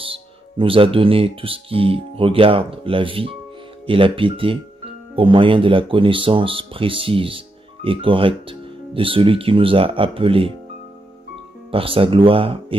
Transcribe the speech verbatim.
nous a donné tout ce qui regarde la vie et la piété au moyen de la connaissance précise et correcte de celui qui nous a appelés par sa gloire et